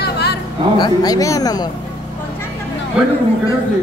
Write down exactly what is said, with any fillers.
Ahí véame, amor. Bueno, como querés.